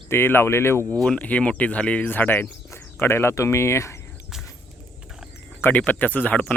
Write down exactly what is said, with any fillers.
ते लावलेले उगवून ही मोठी झालेली झाडं आहेत. कडेला तुम्ही कढीपत्त्याचं झाड पण